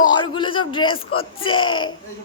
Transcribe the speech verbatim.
বরগুলো সব ড্রেস করছে।